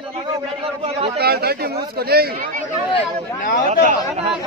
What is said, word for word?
उसको